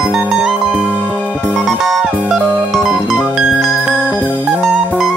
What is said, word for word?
(no speech)